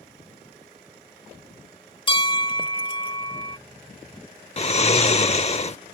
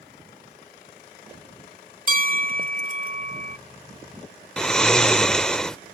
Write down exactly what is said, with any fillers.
(no speech)